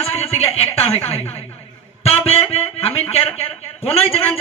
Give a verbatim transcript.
से जतिले एकता होय तबे हमिन के कोनोई जगह